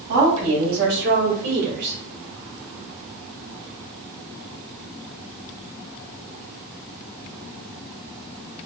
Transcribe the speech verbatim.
All peonies are strong feeders.